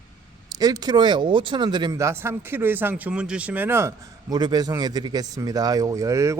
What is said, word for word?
일 킬로그램에 오천 원 드립니다. 삼 킬로그램 이상 주문 주시면은 무료 배송해 드리겠습니다. 요 열